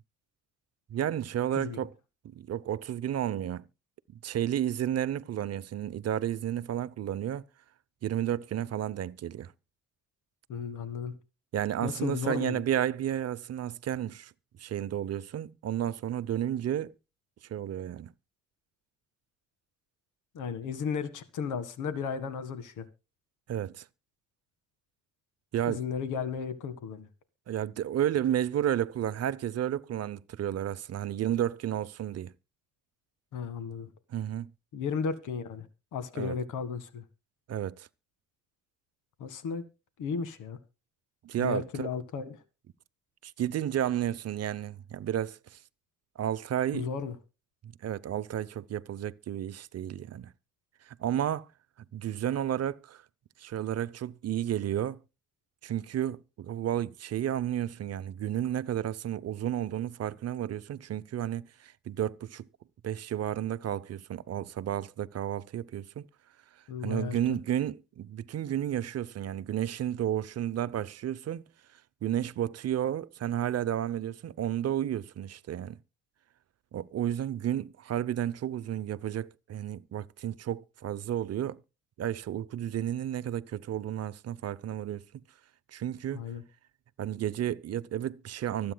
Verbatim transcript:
Yani şey otuz olarak gün. top yok, otuz gün olmuyor. Şeyli izinlerini kullanıyor. Senin idare iznini falan kullanıyor. yirmi dört güne falan denk geliyor. Hı, anladım. Yani aslında Nasıl sen zor yani mu? bir ay bir ay aslında askermiş şeyinde oluyorsun. Ondan sonra dönünce şey oluyor yani. Aynen. İzinleri çıktığında aslında bir aydan aza düşüyor. Evet. Ya İzinleri gelmeye yakın kullanıyor. ya de- öyle mecbur öyle kullan. Herkese öyle kullandırıyorlar aslında. Hani yirmi dört gün olsun diye. Ha, anladım. Hı hı. yirmi dört gün yani. Evet. Askeriyede kaldığın süre. Evet. Aslında iyiymiş ya. Diğer Ya türlü ta- altı ay gidince anlıyorsun yani. Ya biraz altı ay, zor mu? evet, altı ay çok yapılacak gibi iş değil yani. Ama düzen olarak şey olarak çok iyi geliyor. Çünkü vallahi şeyi anlıyorsun yani günün ne kadar aslında uzun olduğunu farkına varıyorsun. Çünkü hani bir dört buçuk beş civarında kalkıyorsun. Al, sabah altıda kahvaltı yapıyorsun. Hani o Bayağı gün erken. gün bütün günü yaşıyorsun yani güneşin doğuşunda başlıyorsun. Güneş batıyor, sen hala devam ediyorsun. Onda uyuyorsun işte yani. O, o yüzden gün harbiden çok uzun, yapacak yani vaktin çok fazla oluyor. Ya işte uyku düzeninin ne kadar kötü olduğunu aslında farkına varıyorsun. Çünkü Aynen. hani gece yat, evet, bir şey anlat.